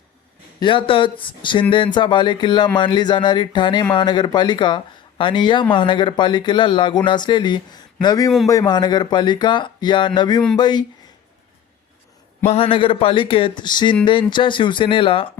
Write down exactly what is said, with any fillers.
यातच शिंदेंचा बालेकिल्ला मानली जाणारी ठाणे महानगरपालिका आणि या महानगरपालिकेला लागून असलेली नवी मुंबई महानगरपालिका, या नवी मुंबई महानगरपालिकेत शिंदेंच्या शिवसेनेला